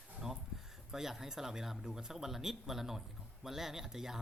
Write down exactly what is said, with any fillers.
เนาะก็อยากให้สละเวลามาดูกันสักวันละนิดวันละหน่อยเนาะวันแรกเนี่ยอาจจะยาว